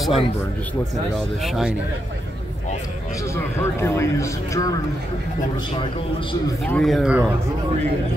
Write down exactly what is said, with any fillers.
Sunburn, just looking at all this shiny. This is a Hercules German motorcycle. This is three in a row.